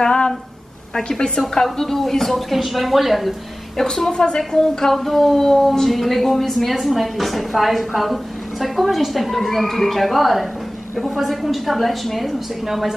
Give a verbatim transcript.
Aqui vai ser o caldo do risoto que a gente vai molhando. Eu costumo fazer com caldo de legumes mesmo, né, que você faz o caldo. Só que como a gente tá improvisando tudo aqui agora, eu vou fazer com de tablete mesmo, eu sei que não é o mais